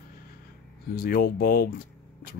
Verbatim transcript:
There's the old bulb. It's